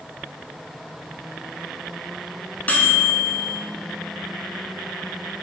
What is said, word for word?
(no speech)